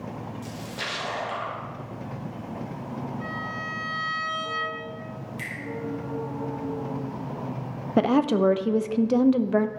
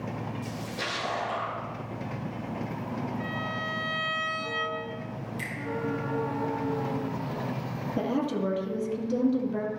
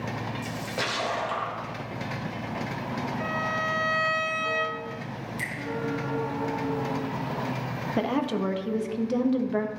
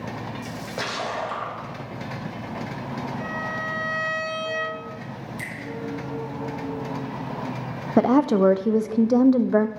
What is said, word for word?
But afterward he was condemned and burnt